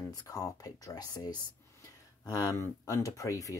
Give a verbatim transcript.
carpet dresses. Um, under previous